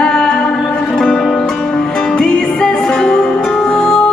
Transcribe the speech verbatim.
Dices tú